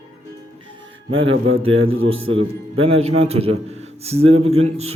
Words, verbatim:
Merhaba değerli dostlarım. Ben Ercüment Hoca. Sizlere bugün